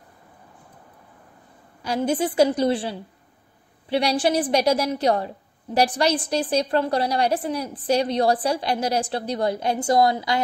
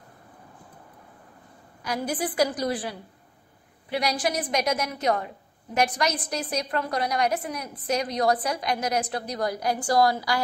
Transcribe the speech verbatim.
And this is conclusion. Prevention is better than cure. That's why stay safe from coronavirus and save yourself and the rest of the world. And so on. I